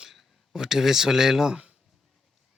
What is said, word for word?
OTV চলে এলো।